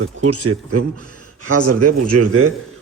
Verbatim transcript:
ko'rsatdim. Hozirda bu yerda